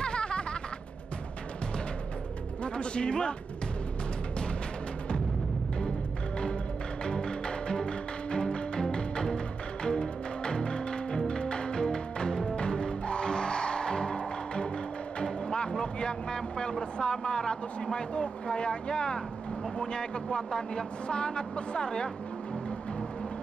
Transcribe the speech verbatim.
Matushima? Makhluk yang nempel bersama Ratu Shima itu kayaknya mempunyai kekuatan yang sangat besar ya.